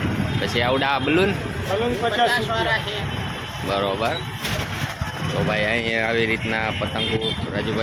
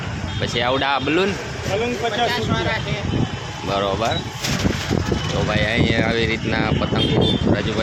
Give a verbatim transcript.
પછી આવડા balloon balloon પચાસ રૂપિયા બરોબર. તો ભાઈ અહીંયા આવી રીતના પતંગો રાજુભાઈ